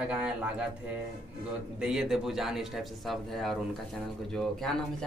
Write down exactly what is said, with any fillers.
गाय लागत है, दे देबू जान इस टाइप से शब्द है। और उनका चैनल को जो क्या नाम है